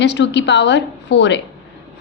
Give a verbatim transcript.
minus two की power four है,